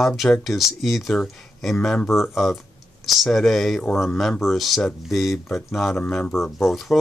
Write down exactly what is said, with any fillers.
object is either a member of set A or a member of set B, but not a member of both. Well,